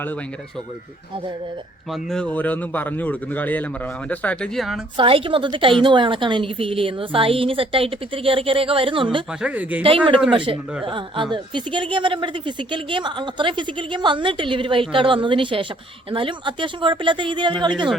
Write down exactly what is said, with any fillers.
ആള് ഭയങ്കര ഷോക്കായിട്ട് വന്ന് ഓരോന്നും പറഞ്ഞു കൊടുക്കുന്നു, കളിയെല്ലാം പറഞ്ഞു. അവന്റെ സ്ട്രാറ്റജി ആണ്. സായിക്ക് മൊത്തത്തിൽ കയ്യിൽ നിന്ന് പോയ കണക്കാണ് എനിക്ക് ഫീൽ ചെയ്യുന്നത്. സായി ഇനി സെറ്റ് ആയിട്ട് ഇത്തിരി കയറി കയറിയൊക്കെ വരുന്നുണ്ട്, ടൈം എടുക്കും. പക്ഷെ അത് ഫിസിക്കൽ ഗെയിം വരുമ്പോഴത്തേക്ക് ഫിസിക്കൽ ഗെയിം അത്രയും ഫിസിക്കൽ ഗെയിം വന്നിട്ടില്ല ഇവര് വൈൽഡ് കാർഡ് വന്നതിന് ശേഷം. എന്നാലും അത്യാവശ്യം കുഴപ്പമില്ലാത്ത രീതിയിൽ അവർ കളിക്കുന്നുണ്ട്.